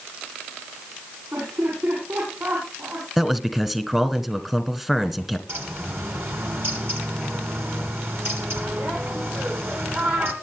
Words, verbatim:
That was because he crawled into a clump of ferns and kept